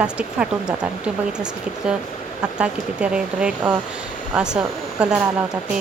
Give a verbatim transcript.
plastic फाटून जातं आणि ते बघितलं असेल की तिथं आत्ता किती ते रेड रेड असं कलर आला होता ते